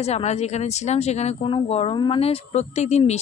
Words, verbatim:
আমরা যেখানে ছিলাম সেখানে কোনো গরম মানে প্রত্যেক দিন বৃষ্টি